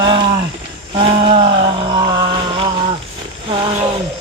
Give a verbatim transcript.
Ah, ah, ah.